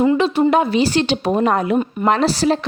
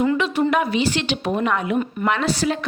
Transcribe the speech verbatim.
துண்டு துண்டாக வீசிட்டு போனாலும் மனசில்